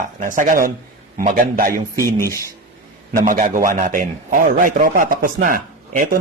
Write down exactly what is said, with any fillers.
Na sa ganun, maganda yung finish na magagawa natin. Alright, tropa, tapos na. Eto